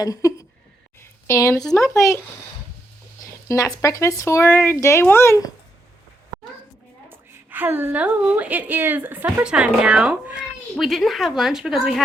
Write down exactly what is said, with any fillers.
And this is my plate. And that's breakfast for day one. Hello, it is supper time now. We didn't have lunch because we had